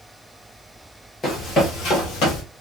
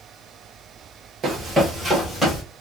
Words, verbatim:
(no speech)